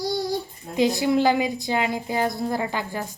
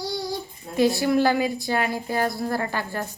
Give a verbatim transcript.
ते शिमला मिरच्या आणि ते अजून जरा टाक जास्त.